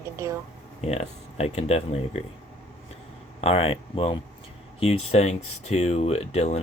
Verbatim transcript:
can do. Yes, I can definitely agree. Alright, well, huge thanks to Dylan